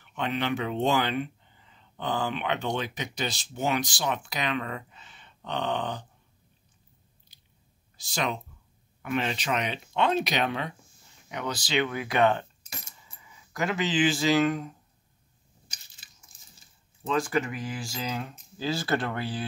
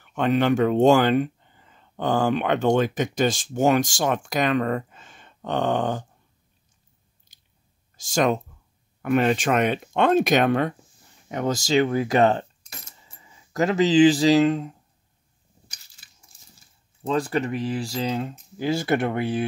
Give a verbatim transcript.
on number one. Um, I've only picked this once off camera. Uh, so I'm going to try it on camera and we'll see what we got. Going to be using, was going to be using, is going to be using